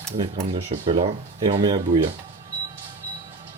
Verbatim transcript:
les grammes de chocolat et on met à bouillir.